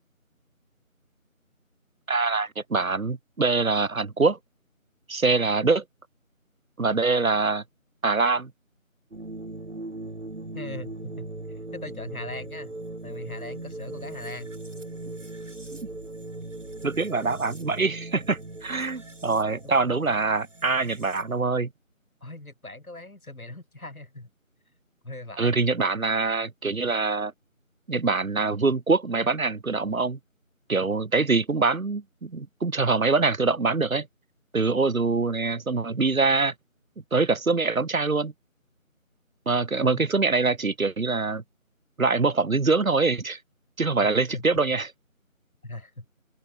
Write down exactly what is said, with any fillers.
A là Nhật Bản, B là Hàn Quốc, C là Đức và D là Hà Lan. Thế tôi chọn Hà Lan nha, tại vì Hà Lan có sữa con gái Hà Lan. Rất tiếc là đáp án bẫy. Rồi, đáp án đúng là A, Nhật Bản ông ơi. Ôi, Nhật Bản có bán sữa mẹ đóng chai. Ừ thì Nhật Bản là kiểu như là Nhật Bản là vương quốc máy bán hàng tự động mà ông, kiểu cái gì cũng bán, cũng chờ vào máy bán hàng tự động bán được ấy, từ ô dù nè, xong rồi pizza tới cả sữa mẹ đóng chai luôn. Mà, cái- mà cái sữa mẹ này là chỉ kiểu như là loại mô phỏng dinh dưỡng thôi ấy, chứ không phải là lên trực tiếp đâu nha.